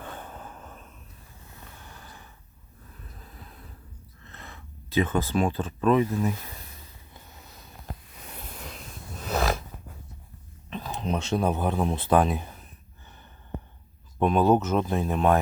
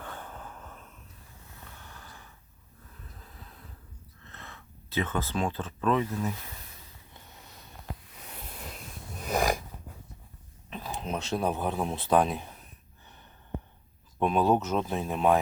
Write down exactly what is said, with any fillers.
Техосмотр пройдений. Машина в гарному стані. Помилок жодної немає.